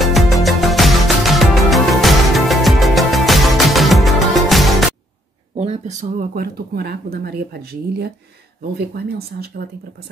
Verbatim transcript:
Olá pessoal, agora eu tô com o oráculo da Maria Padilha. Vamos ver qual é a mensagem que ela tem para passar